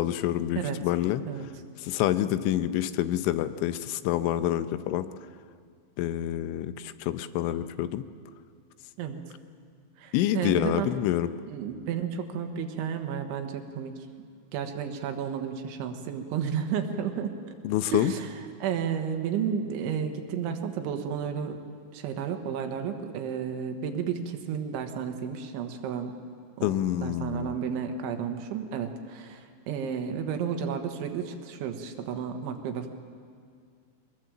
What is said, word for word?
çalışıyorum büyük Evet, ihtimalle. evet. İşte sadece dediğin gibi işte vizelerde, işte sınavlardan önce falan eee, küçük çalışmalar yapıyordum. Evet. İyiydi Ee, bir de ya, ben bilmiyorum. benim çok komik bir hikayem var ya, bence komik. Gerçekten içeride olmadığım için şanslıyım bu konuyla alakalı. Nasıl? Ee, benim e, gittiğim dersten tabii o zaman öyle şeyler yok, olaylar yok. Ee, belli bir kesimin dershanesiymiş. Yanlışlıkla ben o Hmm. dershanelerden birine kaydolmuşum. Evet. Ee, ve böyle hocalarla sürekli çatışıyoruz, işte bana maklube